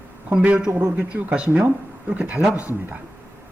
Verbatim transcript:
컨베이어 쪽으로 이렇게 쭉 가시면 이렇게 달라붙습니다.